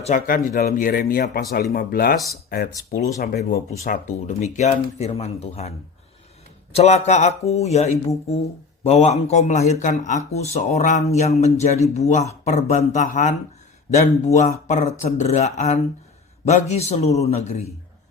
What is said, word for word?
Bacakan di dalam Yeremia pasal lima belas ayat sepuluh sampai dua puluh satu. Demikian firman Tuhan. Celaka aku ya ibuku, bahwa engkau melahirkan aku seorang yang menjadi buah perbantahan dan buah percenderaan bagi seluruh negeri.